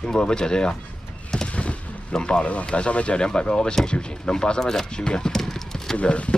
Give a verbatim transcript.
你无要食这啊？两百了，来上面食两百块，我要先收钱，两百三百食收起来，收起来。